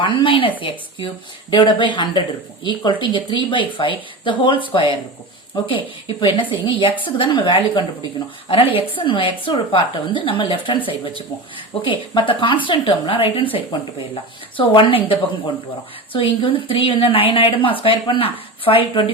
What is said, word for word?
one minus x cube divided by one hundred இருக்கும் equal to இங்க three by five the whole square இருக்கும். Okay, இப்போ என்ன செய்யுங்க, x க்கு தான் நம்ம வேல்யூ கண்டுபிடிக்கணும். அதனால x x ஓட பார்ட்டை வந்து நம்ம லெஃப்ட் ஹேண்ட் சைடு வச்சுப்போம். ஓகே, மத்த கான்ஸ்டன்ட் டேர்ம்லாம் ரைட் ஹேண்ட் சைடு கொண்டு போயிடலாம். சோ one இந்த பக்கம் கொண்டு வரோம். சோ இங்க வந்து three வந்து nine ஆயிடுமா, ஸ்கொயர் பண்ணா five twenty